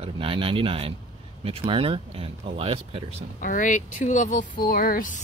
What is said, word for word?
out of nine ninety-nine. Mitch Marner and Elias Pettersson. All right, two level fours.